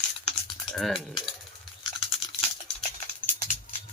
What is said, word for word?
Yan.